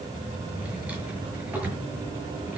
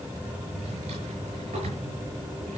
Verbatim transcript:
(no speech)